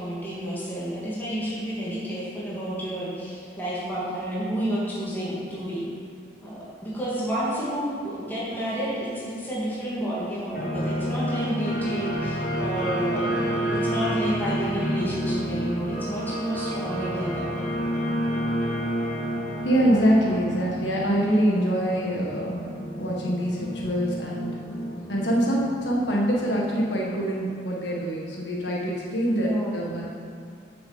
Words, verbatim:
counting yourself. That is why you should be very careful about your life partner and who you are choosing to be. Uh, because once you get married, it's it's a different ball game altogether. It's not like dating, or uh, it's not like having a relationship anymore. It's much more stronger than that. Yeah, exactly, exactly. I, I really enjoy uh, watching these rituals, and and some some some pundits are actually quite good in what they're doing. So they try to explain that Yeah. the